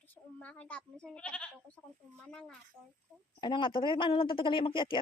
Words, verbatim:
Sa uma, kagapon sa nagkabto ko sa kung uma na nga, tol ko. Ay na nga, tol. Ano lang tatagali makiat-kiat